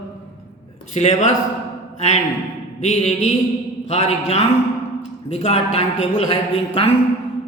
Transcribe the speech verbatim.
syllabus and be ready for exam because timetable has been come.